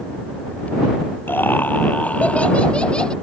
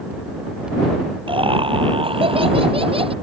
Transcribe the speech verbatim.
(no speech)